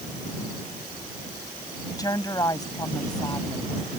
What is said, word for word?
She turned her eyes upon them sadly.